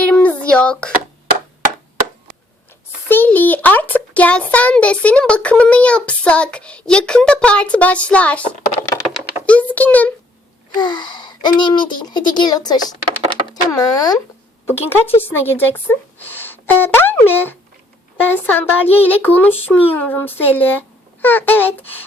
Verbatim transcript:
Yerimiz yok. Sally, artık gelsen de senin bakımını yapsak. Yakında parti başlar. Üzgünüm. Önemli değil. Hadi gel otur. Tamam. Bugün kaç yaşına geleceksin? Ee, ben mi? Ben sandalye ile konuşmuyorum Sally. Ha evet.